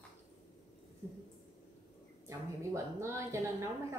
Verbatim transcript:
Chồng thì bị bệnh đó, cho nên nấu mấy cái